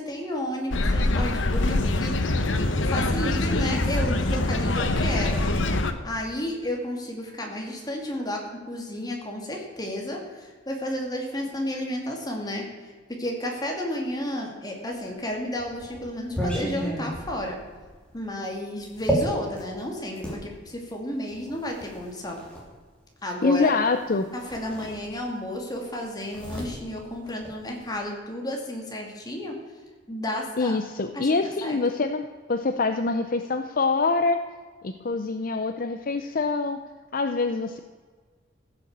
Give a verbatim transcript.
Tem ônibus, facilita, né? Eu ir pro caminho que eu quero. Aí eu consigo ficar mais distante de um lugar com cozinha, com certeza. Vai fazer toda a diferença na minha alimentação, né? Porque café da manhã, é, assim, eu quero me dar o luxo de pelo menos poder jantar fora. Mas vez ou outra, né? Não sempre, porque se for um mês não vai ter condição. Agora, exato. Café da manhã e almoço, eu fazendo um lanchinho, eu comprando no mercado, tudo assim certinho, dá certo. Isso. Acho e assim, você, não, você faz uma refeição fora e cozinha outra refeição. Às vezes você